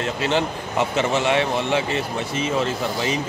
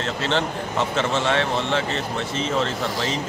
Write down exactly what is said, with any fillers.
यकीनन अब करबला मोहल्ला के इस मसीह और इस अरबईन